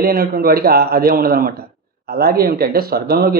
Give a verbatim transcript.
లేనటువంటి వాడికి అదే ఉండదన్నమాట. అలాగే ఏమిటంటే స్వర్గంలోకి